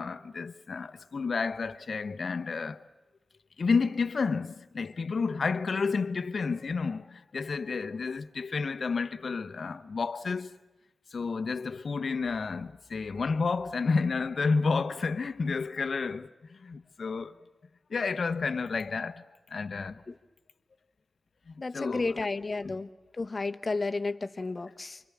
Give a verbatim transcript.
uh, this uh, school bags are checked, and uh, even the tiffins, like people would hide colors in tiffins, you know. There's a there- there's this tiffin with a multiple uh, boxes. So there's the food in uh, say one box, and in another box there's colors. So yeah, it was kind of like that. And uh, That's a great so idea, though, to hide color in a tiffin box.